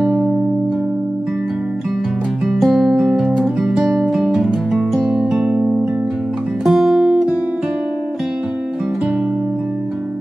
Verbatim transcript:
(no speech)